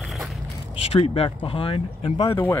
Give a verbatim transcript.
street back behind. And by the way,